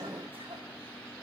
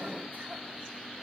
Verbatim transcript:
(no speech)